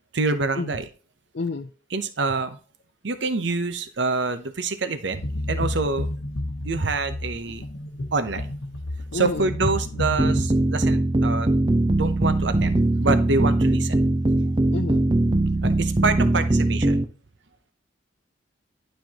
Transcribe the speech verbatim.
to your barangay. Mhm. In, uh, you can use uh, the physical event, and also you had a online. So for Mhm. those does doesn't uh, don't want to attend but they want to listen, Mhm. uh, it's part of participation.